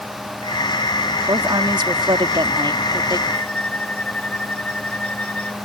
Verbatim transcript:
Both armies were flooded that night, but they